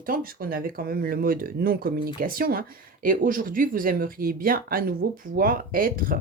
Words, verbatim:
temps, puisqu'on avait quand même le mode non-communication, hein, et aujourd'hui, vous aimeriez bien à nouveau pouvoir être